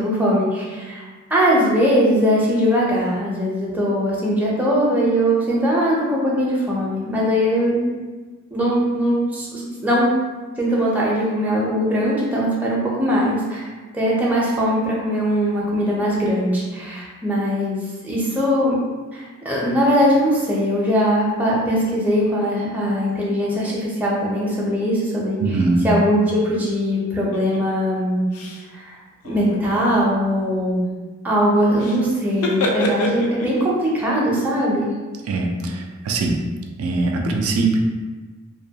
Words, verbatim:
fome. Às vezes é assim devagar, às vezes eu tô assim o dia todo e eu sinto: "Ah, tô com um pouquinho de fome", mas aí eu não não s não sinto vontade de comer algo grande, então espero um pouco mais, até ter mais fome pra comer uma comida mais grande. Mas isso, hã, na verdade eu não sei, eu já pa pesquisei com a a inteligência artificial também sobre isso, sobre se é algum tipo de problema mental ou algo, eu não sei, na verdade é bem complicado, sabe? É, assim, eh, a princípio